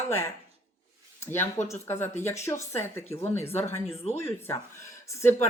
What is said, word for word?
Але я вам хочу сказати, якщо все-таки вони зорганізуються, сепаратизуються,